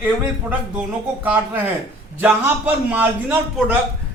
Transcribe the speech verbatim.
Average product दोनों को काट रहे हैं। जहां पर मार्जिनल प्रोडक्ट